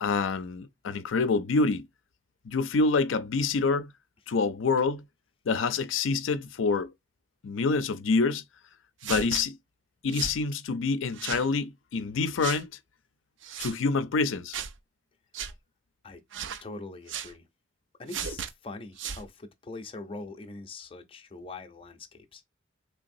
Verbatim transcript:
and an incredible beauty. You feel like a visitor to a world that has existed for millions of years, but is, it seems to be entirely indifferent to human presence. I totally agree. And it's funny how food plays a role even in such wild landscapes.